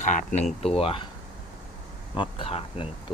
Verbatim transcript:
ขาดหนึ่งตัวน็อตขาดหนึ่งตัว